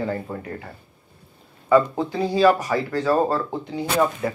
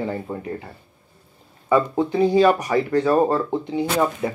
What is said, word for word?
Nine point eight है। अब उतनी ही आप हाइट पे जाओ और उतनी ही आप